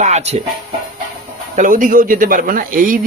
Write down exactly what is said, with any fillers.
আছে, তাহলে ওদিকেও যেতে পারবে না। এই